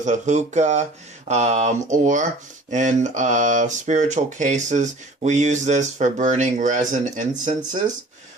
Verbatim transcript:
a hookah, um, or in uh, spiritual cases, we use this for burning resin incenses.